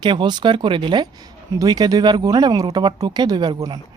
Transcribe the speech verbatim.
কে whole square করে দিলে দুইকে দুইবার গুণন এবং রুট ওভার টুকে দুইবার গুণন।